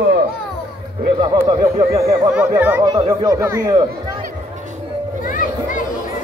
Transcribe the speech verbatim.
Beleza, volta, vem o Piopinha, quem volta, volta, vem o Piopinha.